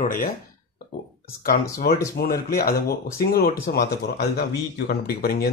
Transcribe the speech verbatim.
Vertices மூணு இருக்குல்லையே அதை single வெர்டிஸை மாற்ற போகிறோம். அதுதான் V Q கண்டுபிடிக்க போகிறீங்க.